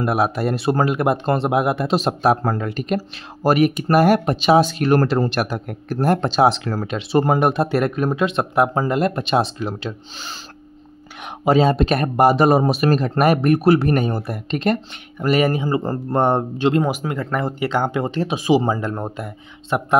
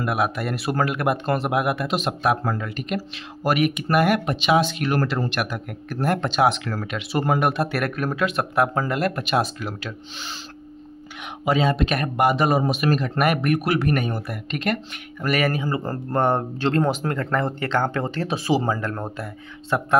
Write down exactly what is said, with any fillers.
मंडल आता है, यानी शुभ मंडल के बाद कौन सा भाग आता है तो सप्ताप मंडल, ठीक है। और ये कितना है पचास किलोमीटर ऊंचा तक है, कितना है पचास किलोमीटर। शुभ मंडल था तेरह किलोमीटर, सप्ताप मंडल है पचास किलोमीटर। और यहाँ पे क्या है बादल और मौसमी घटनाएं बिल्कुल भी नहीं होता है, ठीक है। यानी हम लोग जो भी मौसमी घटनाएं होती है कहाँ पे होती है तो शुभ मंडल में होता है। सप्ताह